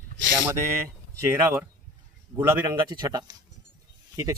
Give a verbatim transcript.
त्यामध्ये चेहऱ्यावर गुलाबी रंगाची छटा ही